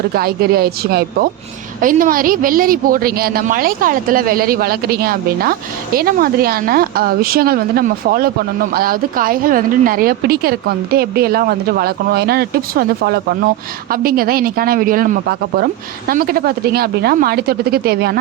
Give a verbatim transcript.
ஒரு காய்கறி ஆயிடுச்சுங்க. இப்போது இந்த மாதிரி வெள்ளரி போடுறீங்க, இந்த மழை காலத்தில் வெள்ளரி வளர்க்குறீங்க அப்படின்னா என்ன மாதிரியான விஷயங்கள் வந்து நம்ம ஃபாலோ பண்ணணும், அதாவது காய்கள் வந்துட்டு நிறைய பிடிக்கிறதுக்கு வந்துட்டு எப்படியெல்லாம் வந்துட்டு வளர்க்கணும், என்னென்ன டிப்ஸ் வந்து ஃபாலோ பண்ணணும் அப்படிங்கிறத இன்றைக்கான வீடியோவில் நம்ம பார்க்க போகிறோம். நம்மக்கிட்ட பார்த்துட்டிங்க அப்படின்னா மாடி தோட்டத்துக்கு தேவையான